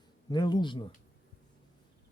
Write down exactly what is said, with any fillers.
не лужна.